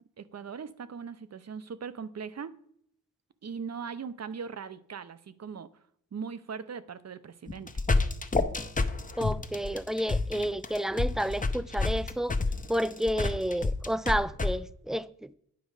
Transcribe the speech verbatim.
Ecuador está con una situación súper compleja y no hay un cambio radical, así como muy fuerte de parte del presidente. Ok, oye, eh, qué lamentable escuchar eso, porque, o sea, usted, este,